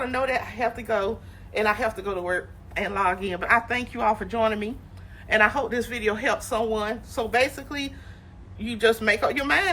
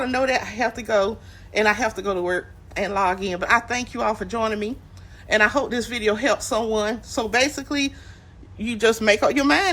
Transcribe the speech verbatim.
I know that I have to go and I have to go to work and log in, but I thank you all for joining me, and I hope this video helps someone. So basically, you just make up your mind.